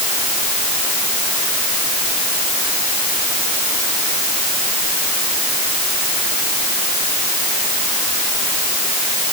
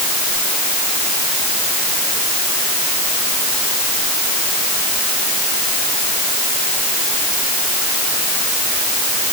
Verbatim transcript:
(no speech)